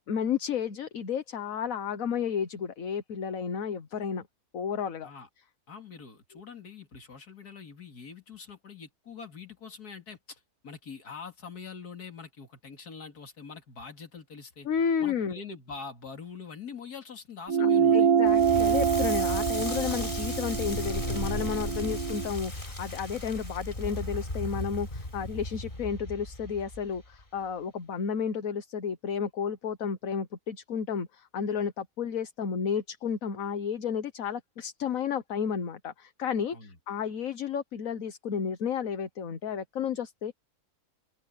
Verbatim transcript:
మంచి ఏజ్. ఇదే చాలా ఆగమయ్యే ఏజ్ గూడా. ఏ పిల్లలైనా, ఎవ్వరైనా ఓవరాల్‌గా. ఆ! ఆ! మీరు చూడండి ఇప్పుడు సోషల్ మీడియాలో ఇవి ఏవి చూసినా కూడా ఎక్కువగా వీటి కోసమే అంటే మనకి ఆ సమయాల్లోనే మనకి ఒక టెన్షన్ లాంటివొస్తాయి. మనకి బాధ్యతలు తెలిస్తే మనకు హ్మ్. తెలియని బ బరువులు అన్నీ మోయాల్సొస్తుంది ఆ సమయంలోనే. ఎగ్జాక్ట్‌లీ. అదే చెప్తున్నా నేను. ఆ టైంలోనే మనకి జీవితం అంటే ఏంటో తెలుస్తది. మనల్ని మనం అర్థం చేసుకుంటాము. అదే అదే టైంలో బాధ్యతలేంటో తెలుస్తాయి. మనము ఆహ్, రిలేషన్‌షిప్ ఏంటో తెలుస్తది అసలు. ఆహ్, ఒక బంధం ఏంటో తెలుస్తది. ప్రేమ కోల్పోతాం, ప్రేమ పుట్టించుకుంటాం. అందులోని తప్పులు చేస్తాము, నేర్చుకుంటాం. ఆ ఏజ్ అనేది చాలా క్లిష్టమైన టైం అన్నమాట. కానీ అవునండి. ఆ ఏజ్‌లో పిల్లలు తీసుకునే నిర్ణయాలు ఏవైతే ఉంటాయో అవి ఎక్కడి నుంచొస్తాయి?